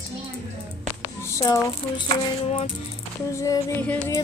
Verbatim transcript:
So who's the one? Who's gonna be? Who's gonna